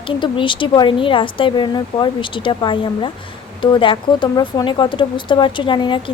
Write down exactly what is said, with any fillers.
কিন্তু বৃষ্টি পড়েনি। রাস্তায় বেরোনোর পর বৃষ্টিটা পাই আমরা। তো দেখো তোমরা ফোনে কতটা বুঝতে পারছো জানি না।